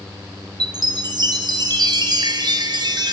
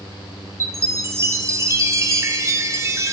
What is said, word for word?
(no speech)